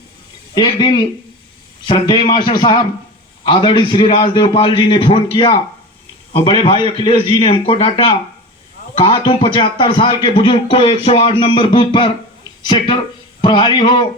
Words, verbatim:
एक दिन श्रद्धेय मास्टर साहब आदरणीय श्री राजदेवपाल जी ने फोन किया और बड़े भाई अखिलेश जी ने हमको डांटा, कहा तुम पचहत्तर साल के बुजुर्ग को एक सौ आठ नंबर बूथ पर सेक्टर प्रभारी हो,